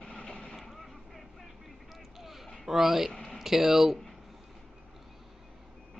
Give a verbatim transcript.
Right, cool.